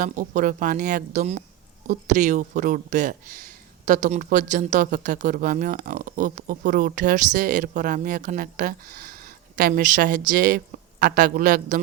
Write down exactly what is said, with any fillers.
উপরে পানি একদম উতরিয়ে উপরে উঠবে, ততক্ষণ পর্যন্ত অপেক্ষা করব। আমি উপরে উঠে আসছে, এরপর আমি এখন একটা কাইমের সাহায্যে আটাগুলো একদম